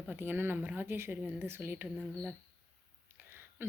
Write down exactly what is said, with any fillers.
பார்த்திங்கன்னா நம்ம ராஜேஸ்வரி வந்து சொல்லிகிட்டு இருந்தாங்கள்ல,